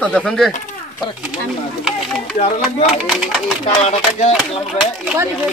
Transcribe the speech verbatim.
Tak dasar deh. Cara lagi. Kalau ada aja,